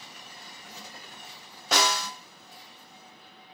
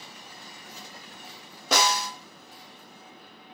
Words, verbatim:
(no speech)